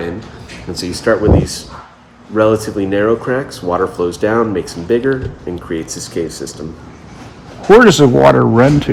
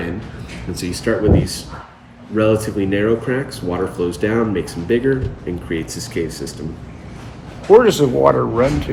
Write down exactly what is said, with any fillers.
And so you start with these relatively narrow cracks, water flows down, makes them bigger, and creates this cave system. Where does the water run to?